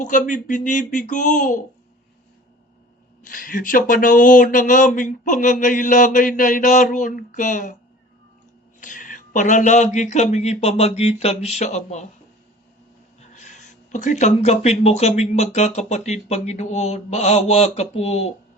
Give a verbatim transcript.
kami binibigo. Sa panahon ng aming pangangailangan na naroon ka, para lagi kaming ipamagitan sa Ama. Pakitanggapin mo kaming magkakapatid, Panginoon. Maawa ka po.